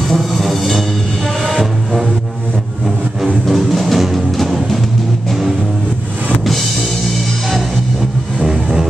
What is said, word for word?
(no speech)